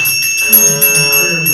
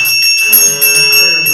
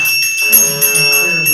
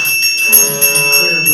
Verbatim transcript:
(no speech)